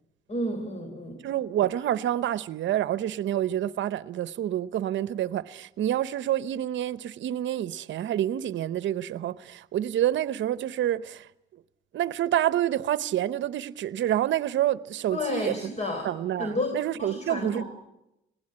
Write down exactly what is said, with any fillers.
嗯嗯嗯。就是我正好上大学，然后这十年我就觉得发展的速度各方面特别快。你要是说一零年，就是一零年以前，还零几年的这个时候，我就觉得那个时候就是那个时候大家都得花钱，就都得是纸质，然后那个时候手机对，也不是是的，智能的，很多那时候手都是机又不是传统。